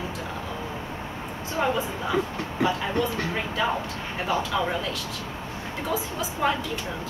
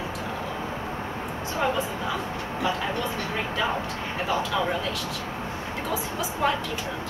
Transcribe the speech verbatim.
And, uh, so I was in love, but I was in great doubt about our relationship, because he was quite different